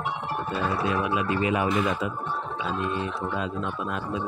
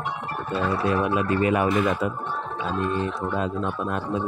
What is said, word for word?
तर देवाला दिवे लावले जातात आणि थोडं अजून आपण आतमध्ये